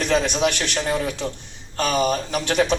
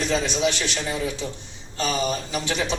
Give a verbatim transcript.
ಸದಾಶಿವ ಶೆಣೈ ಅವರು ಇವತ್ತು ನಮ್ಮ ಜೊತೆ